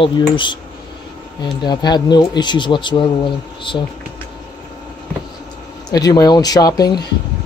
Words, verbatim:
twelve years, and I've had no issues whatsoever with them. So I do my own shopping.